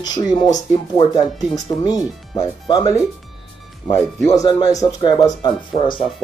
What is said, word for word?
three most important things to me: my family, my viewers and my subscribers, and first of all,